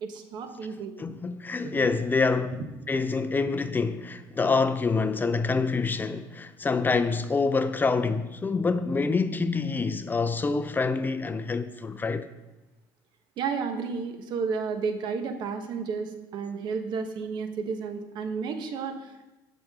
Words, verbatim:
It's not easy. Yes, they are facing everything, the arguments and the confusion, sometimes overcrowding. So, but many T T Es are so friendly and helpful, right? Yeah, I agree. So the, they guide the passengers and help the senior citizens and make sure